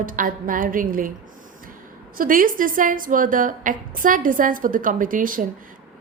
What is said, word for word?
admiringly. So these designs were the exact designs for the competition.